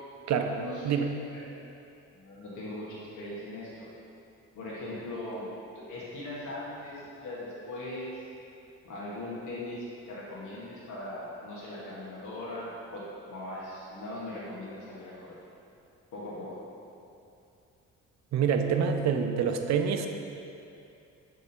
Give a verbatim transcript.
Claro, No dime. sé, no, no tengo mucha experiencia en esto. Por ejemplo, ¿estiras antes, estiras después? ¿Algún tenis que recomiendes para, no sé, la caminadora? ¿O, o es- nada más me recomiendas salir a correr poco a poco? Mira, el tema del- de los tenis.